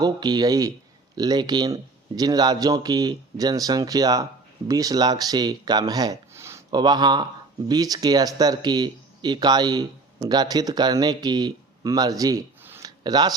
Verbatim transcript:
लागू की गई, लेकिन जिन राज्यों की जनसंख्या बीस लाख से कम है वहां बीच के स्तर की इकाई गठित करने की मर्जी। राष्ट्र